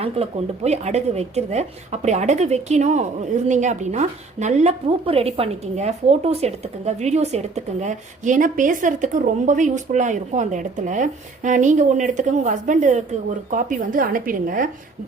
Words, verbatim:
பேங்க்கில் கொண்டு போய் அடகு வைக்கிறது. அப்படி அடகு வைக்கணும் இருந்தீங்க அப்படின்னா நல்ல ப்ரூஃப் ரெடி பண்ணிக்கிங்க, ஃபோட்டோஸ் எடுத்துக்கோங்க, வீடியோஸ் எடுத்துக்கோங்க. ஏன்னா பேசுறதுக்கு ரொம்பவே யூஸ்ஃபுல்லாக இருக்கும் அந்த இடத்துல. நீங்கள் ஒன்று எடுத்துக்கோங்க, உங்கள் ஹஸ்பண்டுக்கு ஒரு காப்பி வந்து அனுப்பிடுங்க.